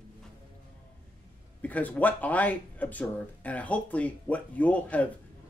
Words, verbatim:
Because what I observe, and hopefully what you'll have